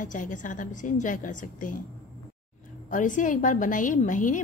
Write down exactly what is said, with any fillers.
चाय के साथ आप इसे एंजॉय कर सकते हैं। और इसे एक बार बनाइए, महीने